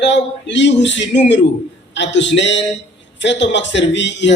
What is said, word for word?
Liu si número atus nen feto mak servi